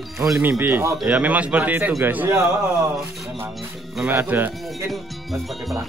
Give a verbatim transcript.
Oh, mimpi. Oh, ya memang seperti itu, guys. Iya, oh. Memang memang ada mungkin sebagai pelaku